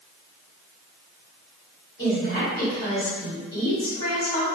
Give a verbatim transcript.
Is that because he eats grasshoppers?